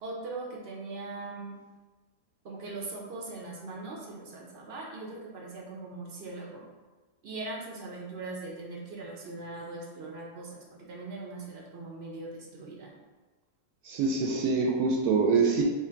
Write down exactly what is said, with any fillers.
otro que tenía como que los ojos en las manos y los alzaba, y otro que parecía como un murciélago. Y eran sus aventuras de tener que ir a la ciudad o explorar cosas, porque también era una ciudad como medio destruida. Sí, sí, sí, justo. Eh, sí,